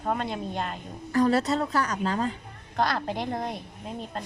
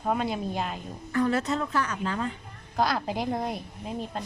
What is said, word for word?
เพราะมันยังมียาอยู่เอาแล้วถ้าลูกค้าอาบน้ำอ่ะก็อาบไปได้เลยไม่มีปัญหา